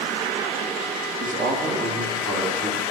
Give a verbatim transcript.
Is awful.